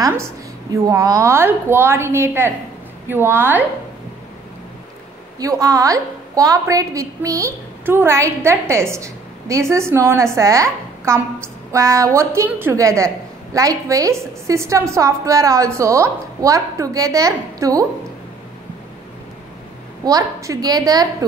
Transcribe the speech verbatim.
You all coordinated. You all, you all cooperate with me to write the test. This is known as a com uh, working together. Likewise, system software also work together to work together to